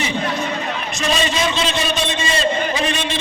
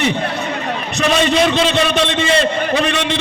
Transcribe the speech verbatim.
সবাই জোর করে করতালি দিয়ে অভিনন্দন।